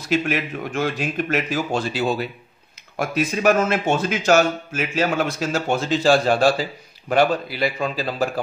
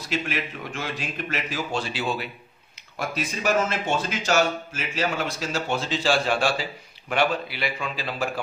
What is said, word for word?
उसकी प्लेट जो, जो जिंक की प्लेट थी वो पॉजिटिव हो गई। और तीसरी बार उन्होंने पॉजिटिव चार्ज प्लेट लिया, मतलब इसके अंदर पॉजिटिव चार्ज ज़्यादा थे, बराबर, इलेक्ट्रॉन के नंबर कम